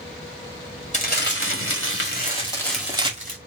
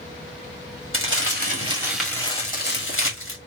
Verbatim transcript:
(no speech)